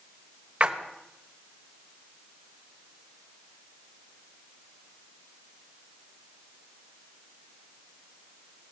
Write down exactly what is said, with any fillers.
(no speech)